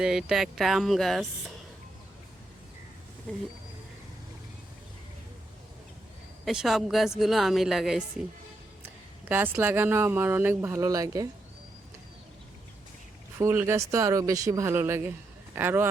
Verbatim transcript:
এটা একটা আম গাছ, এই সব গাছগুলো আমি লাগাইছি। গাছ লাগানো আমার অনেক ভালো লাগে, ফুল গাছ তো আরো বেশি ভালো লাগে। আরো